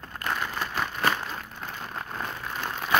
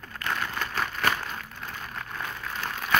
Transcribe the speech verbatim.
(no speech)